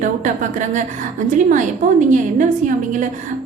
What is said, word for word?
டவுட்டாக பார்க்குறாங்க. அஞ்சலிமா எப்போ வந்தீங்க, என்ன விஷயம் அப்படிங்கல.